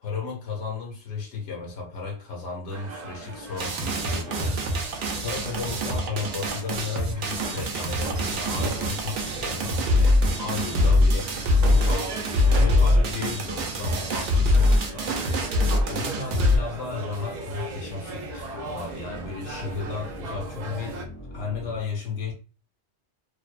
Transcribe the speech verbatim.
paramı kazandığım süreçteki ya mesela para kazandığım süreçteki sonrasında para kazandıktan sonra batıdan herhangi bir yani böyle şehirden uzak çok değil. Her ne kadar yaşım genç